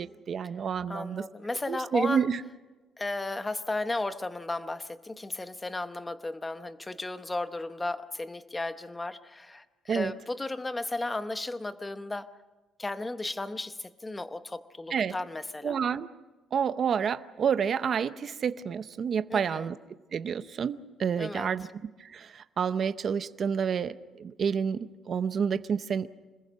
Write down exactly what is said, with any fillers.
çekti yani o anlamda Anladım. Mesela o an, eee, hastane ortamından bahsettin. Kimsenin seni anlamadığından, hani, çocuğun zor durumda, senin ihtiyacın var. Eee, Evet. bu durumda mesela anlaşılmadığında kendini dışlanmış hissettin mi o Evet. topluluktan O mesela? an, o o ara oraya ait hissetmiyorsun. Hı hı. Yapayalnız hissediyorsun. Eee, Evet. yardım almaya çalıştığında ve elin omzunda kimsenin